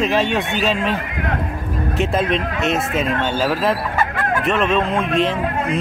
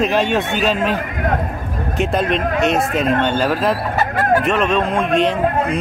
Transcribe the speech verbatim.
Gallos, díganme qué tal ven este animal. La verdad, yo lo veo muy bien.